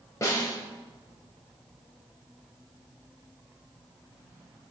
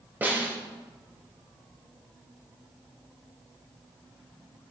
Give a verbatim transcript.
(no speech)